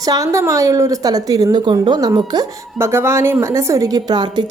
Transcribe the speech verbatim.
ശാന്തമായുള്ളൊരു സ്ഥലത്ത് ഇരുന്നു കൊണ്ടോ നമുക്ക് ഭഗവാനെ മനസ്സൊരുക്കി പ്രാർത്ഥിച്ച്